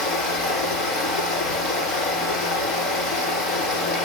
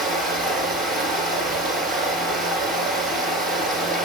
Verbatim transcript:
(no speech)